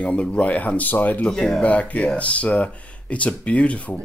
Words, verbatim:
On the right hand side looking yeah, back, it's yeah. uh, it's a beautiful